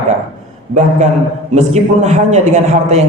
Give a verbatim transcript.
Bahkan meskipun hanya dengan harta yang